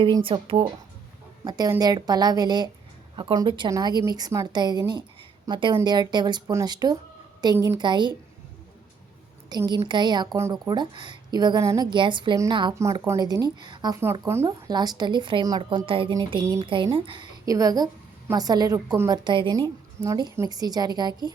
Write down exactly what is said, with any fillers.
ಬೇವಿನ ಸೊಪ್ಪು ಮತ್ತು ಒಂದೆರಡು ಪಲಾವ್ ಎಲೆ ಹಾಕ್ಕೊಂಡು ಚೆನ್ನಾಗಿ ಮಿಕ್ಸ್ ಮಾಡ್ತಾಯಿದ್ದೀನಿ. ಮತ್ತು ಒಂದೆರಡು ಟೇಬಲ್ ಸ್ಪೂನಷ್ಟು ತೆಂಗಿನಕಾಯಿ ತೆಂಗಿನಕಾಯಿ ಹಾಕ್ಕೊಂಡು ಕೂಡ ಇವಾಗ ನಾನು ಗ್ಯಾಸ್ ಫ್ಲೇಮ್ನ ಆಫ್ ಮಾಡ್ಕೊಂಡಿದ್ದೀನಿ. ಆಫ್ ಮಾಡಿಕೊಂಡು ಲಾಸ್ಟಲ್ಲಿ ಫ್ರೈ ಮಾಡ್ಕೊತಾ ಇದ್ದೀನಿ ತೆಂಗಿನಕಾಯಿನ. ಇವಾಗ ಮಸಾಲೆ ರುಬ್ಕೊಂಬರ್ತಾಯಿದ್ದೀನಿ ನೋಡಿ, ಮಿಕ್ಸಿ ಜಾರಿಗೆ ಹಾಕಿ